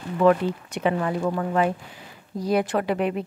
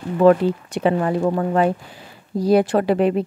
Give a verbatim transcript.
बोटी चिकन वाली वो मंगवाई। ये छोटे बेबी